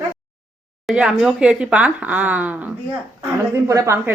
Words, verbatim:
আমিও খেয়েছি পান, অনেকদিন পরে পান খাই।